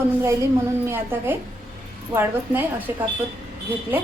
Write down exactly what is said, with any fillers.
बनून राहिली म्हणून मी आता काही वाढवत नाही, असे कापड घेतले।